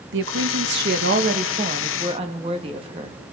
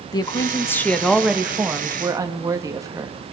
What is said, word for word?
The acquaintance she had already formed were unworthy of her.